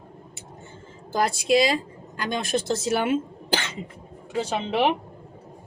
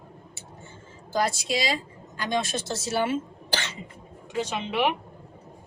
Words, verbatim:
তো আজকে আমি অসুস্থ ছিলাম প্রচণ্ড,